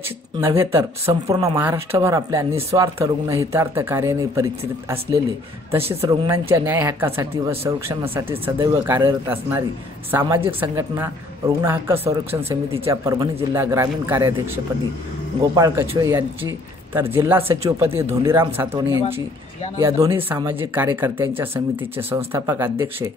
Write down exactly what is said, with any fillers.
नव्हे तर संपूर्ण महाराष्ट्रभर आपल्या निस्वार्थ रुग्ण हितार्थ कार्याने परिचित असलेले, तसेच रुग्णांच्या न्याय हक्कासाठी व संरक्षणासाठी सदैव कार्यरत असणारी सामाजिक संघटना रुग्ण हक्क संरक्षण समितीच्या परभणी जिल्हा ग्रामीण कार्याध्यक्षपदी गोपाळ कछवे यांची, तर जिल्हा सचिवपदी धोंडीराम सातवणे यांची, या दोन्ही सामाजिक कार्यकर्त्यांच्या समितीचे संस्थापक अध्यक्ष